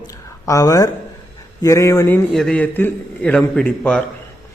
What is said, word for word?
அவர் இறைவனின் இதயத்தில் இடம் பிடிப்பார்.